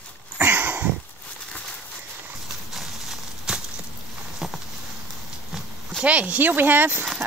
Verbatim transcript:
Okay, here we have